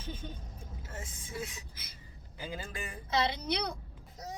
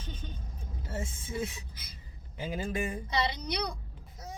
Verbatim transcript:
എങ്ങനെയുണ്ട്? കരഞ്ഞു.